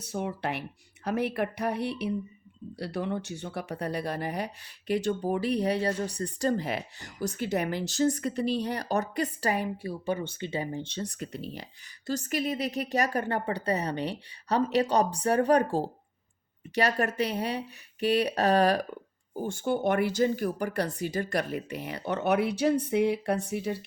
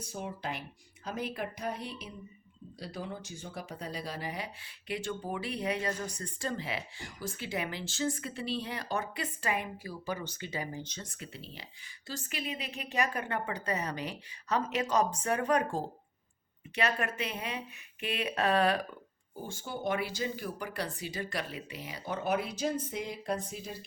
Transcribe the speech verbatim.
और टाइम, हमें इकट्ठा ही इन दोनों चीज़ों का पता लगाना है कि जो बॉडी है या जो सिस्टम है उसकी डायमेंशंस कितनी है और किस टाइम के ऊपर उसकी डायमेंशंस कितनी है। तो इसके लिए देखिए क्या करना पड़ता है हमें, हम एक ऑब्जर्वर को क्या करते हैं कि आ, उसको ओरिजिन के ऊपर कंसीडर कर लेते हैं और ओरिजिन से कंसीडर